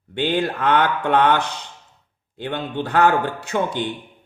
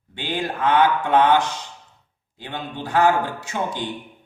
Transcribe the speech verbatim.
bell, आक, पलाश एवं दुधार वृक्षों की